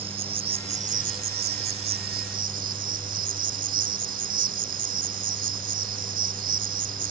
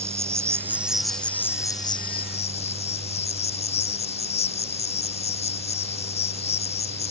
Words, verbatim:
(no speech)